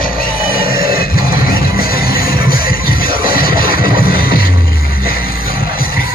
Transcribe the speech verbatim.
(no speech)